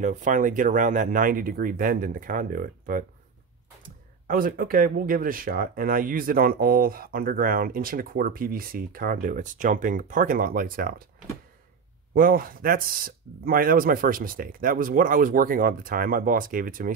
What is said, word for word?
you know, finally get around that ninety degree bend in the conduit. But I was like, okay, we'll give it a shot. And I used it on all underground inch and a quarter P V C conduits, jumping parking lot lights out. Well, that's my that was my first mistake. That was what I was working on at the time. My boss gave it to me.